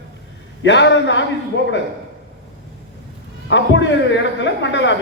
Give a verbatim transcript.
யாரும் அந்த ஆபீஸ் போகக்கூடாது. அப்படி ஒரு இடத்துல மண்டல